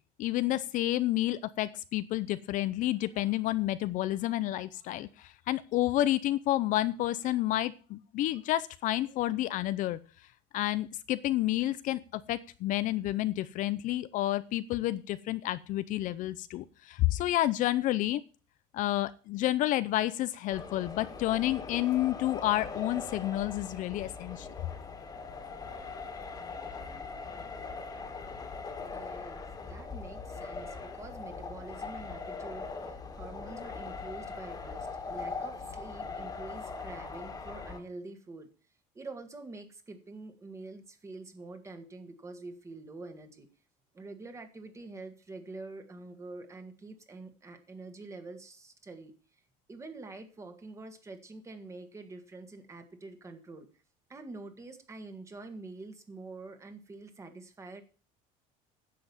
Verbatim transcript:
Even the same meal affects people differently depending on metabolism and lifestyle. And overeating for one person might be just fine for the another. And skipping meals can affect men and women differently, or people with different activity levels too. So, yeah, generally, uh, general advice is helpful, but turning into our own signals is really essential. Yes, that makes sense because metabolism and appetite hormones are influenced by rest. Lack of sleep increase craving for unhealthy food. It also makes skipping meals feels more tempting because we feel low energy. Regular activity helps regular hunger and keeps en- a- energy levels steady. Even light walking or stretching can make a difference in appetite control. I have noticed I enjoy meals more and feel satisfied